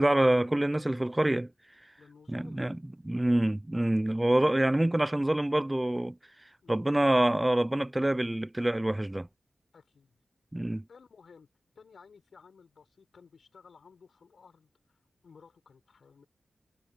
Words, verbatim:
ده على كل الناس اللي في القرية. يعني مم. مم. هو ر- يعني ممكن عشان ظالم برضو. ربنا آه، ربنا ابتلاه بالابتلاء الوحش ده. مم.